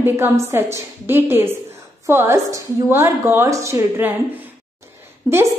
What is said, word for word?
become such deities. First, you are God's children. This